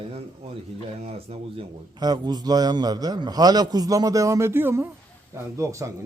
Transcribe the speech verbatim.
on ikinci ayın arasında kuzuyan koydum. Ha, kuzlayanlar değil mi? Hala kuzlama devam ediyor mu? Yani doksan gün.